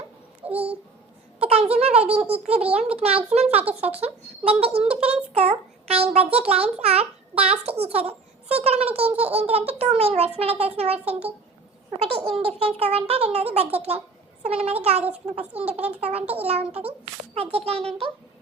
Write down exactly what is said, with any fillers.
The consumer will be in equilibrium with maximum satisfaction when the indifference curve and budget lines are dashed to each other. So ఇక్కడ మనకి ఏం ఏంటంటే two main words మనకు తెలిసిన words ఏంటి, ఒకటి indifference curve అంటే రెండోది బడ్జెట్ లైన్. సో మనం అది డ్రా చేసుకున్నాం. ఫస్ట్ ఇండిఫరెన్స్ కర్వ్ అంటే ఇలా ఉంటుంది, బడ్జెట్ లైన్ అంటే